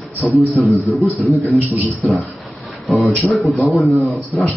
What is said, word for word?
с одной стороны. С другой стороны, конечно же, страх. Человеку довольно страшно